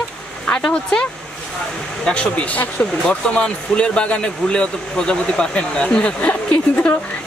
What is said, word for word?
এটা হচ্ছে একশো বিশ। বর্তমান ফুলের বাগানে ঘুরলে অত প্রজাপতি পাবেন না, কিন্তু